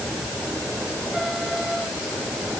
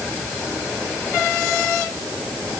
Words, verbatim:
(no speech)